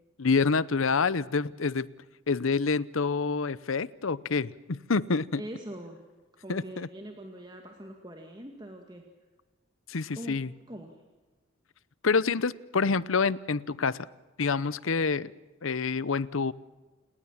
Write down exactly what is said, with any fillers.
Líder natural, ¿es de, es de, es de lento efecto o qué? Eso, como que viene cuando ya pasan los cuarenta o qué. Sí, sí, ¿Cómo? sí. ¿Cómo? Pero sientes, por ejemplo, en, en tu casa, digamos que, eh, o en tu